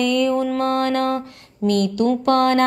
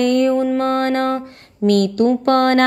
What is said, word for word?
उन्माना मी तू पाना